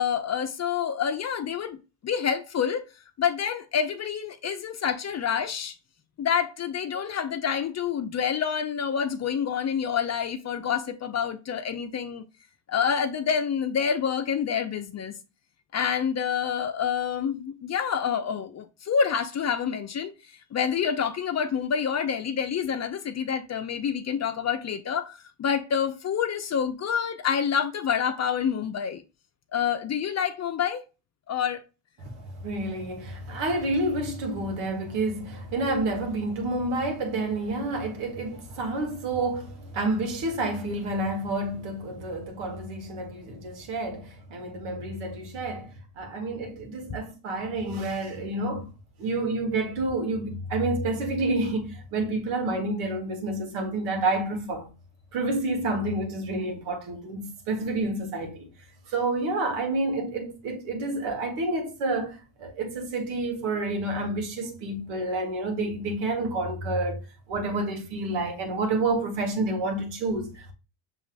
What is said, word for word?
uh, so uh, yeah, they would be helpful, but then everybody in- is in such a rush that they don't have the time to dwell on uh, what's going on in your life or gossip about uh, anything uh, other than their work and their business. And uh, um, yeah, uh, oh, food has to have a mention. Whether you're talking about Mumbai or Delhi, Delhi is another city that uh, maybe we can talk about later. But uh, food is so good. I love the vada pav in Mumbai. Uh, do you like Mumbai? Or Really, I really wish to go there because you know I've never been to Mumbai, but then yeah, it, it, it sounds so ambitious. I feel when I've heard the, the the conversation that you just shared. I mean the memories that you shared. Uh, I mean it, it is aspiring where you know you you get to you. I mean specifically when people are minding their own business is something that I prefer. Privacy is something which is really important, in- specifically in society. So yeah, I mean it it, it, it is. Uh, I think it's a it's a city for you know ambitious people, and you know they, they can conquer whatever they feel like and whatever profession they want to choose.